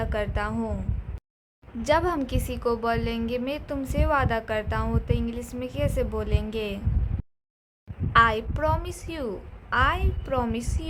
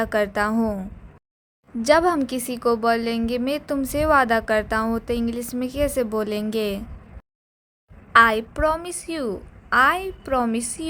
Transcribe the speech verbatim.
करता हूँ। जब हम किसी को बोलेंगे मैं तुमसे वादा करता हूँ तो इंग्लिश में कैसे बोलेंगे? I promise you, I promise you.